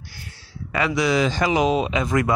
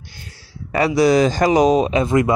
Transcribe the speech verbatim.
And uh, hello everybody.